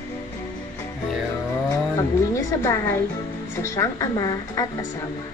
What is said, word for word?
Ayun. Pag-uwi niya sa bahay, isa siyang ama at asawa.